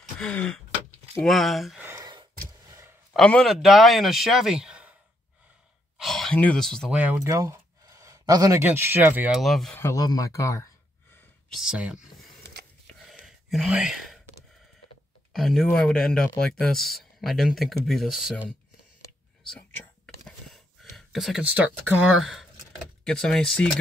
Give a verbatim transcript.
Why? I'm gonna die in a Chevy. Oh, I knew this was the way I would go. Nothing against Chevy. I love, I love my car. Just saying. You know, I, I knew I would end up like this. I didn't think it would be this soon. So I'm trapped. Guess I could start the car, get some A C going.